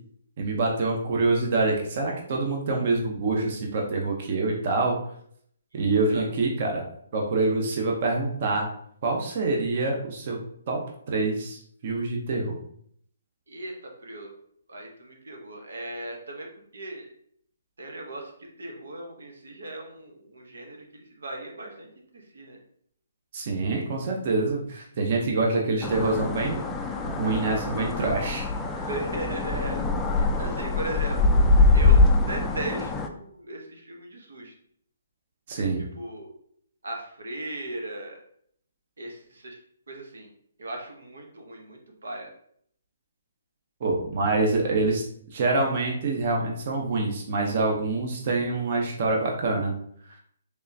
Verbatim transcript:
E me bateu uma curiosidade aqui. Será que todo mundo tem o mesmo gosto assim pra terror que eu e tal? E eu vim aqui, cara, procurei você para perguntar qual seria o seu top três filmes de terror? Eita, preto. Aí tu me pegou. É, também porque tem um negócio que terror é um- em si já é um, um gênero que eles variam bastante entre si, né? Sim, com certeza. Tem gente que gosta daqueles terrorzão bem ruim, né? Assim, bem trash. É, assim, por exemplo, eu detesto esses filmes de susto. Sim. Tipo, A Freira, esse- essas coisas assim. Eu acho muito ruim, muito paia. Pô, mas eles geralmente realmente são ruins, mas alguns têm uma história bacana.